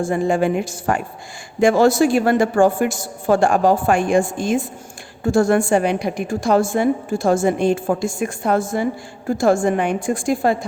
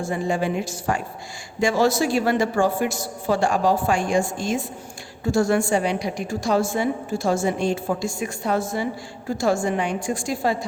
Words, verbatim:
two thousand eleven it's five. They have also given the profits for the above five years is two thousand seven thirty-two thousand, two thousand eight forty-six thousand, two thousand nine sixty-five thousand.